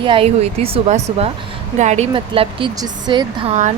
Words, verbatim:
आई हुई थी सुबह सुबह गाड़ी, मतलब कि जिससे धान